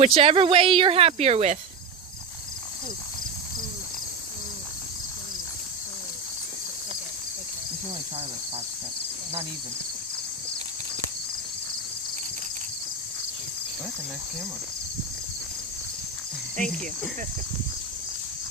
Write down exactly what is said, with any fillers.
Whichever way you're happier with. You can only try like five steps. Not even. Oh, that's a nice camera. Thank you.